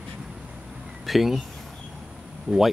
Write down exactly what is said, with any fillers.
pink, white.